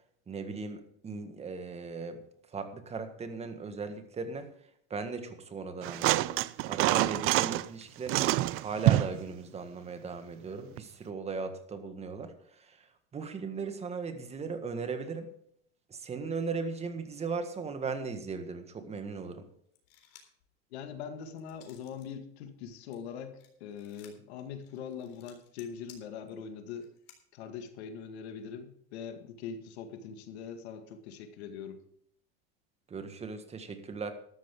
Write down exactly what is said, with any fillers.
Ne bileyim, in eee, farklı karakterinin özelliklerini ben de çok sonradan anladım. Hatta deli ilişkilerini hâlâ daha günümüzde anlamaya devam ediyorum. Bir sürü olaya atıfta bulunuyorlar. Bu filmleri sana ve dizileri önerebilirim. Senin önerebileceğin bir dizi varsa onu ben de izleyebilirim. Çok memnun olurum. Yani ben de sana o zaman bir Türk dizisi olarak e, Ahmet Kural'la Murat Cemcir'in beraber oynadığı Kardeş Payı'nı önerebilirim. Ve bu keyifli sohbetin içinde sana çok teşekkür ediyorum. Görüşürüz. Teşekkürler.